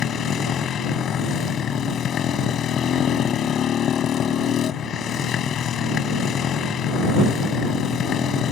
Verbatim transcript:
(no speech)